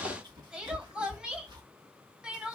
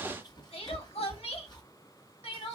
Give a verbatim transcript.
(no speech)